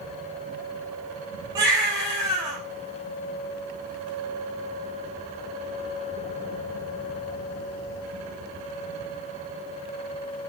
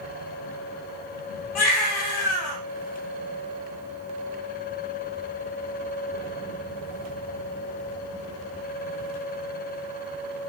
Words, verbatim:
(no speech)